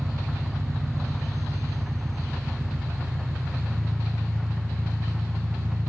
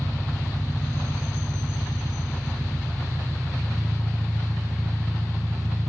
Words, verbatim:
(no speech)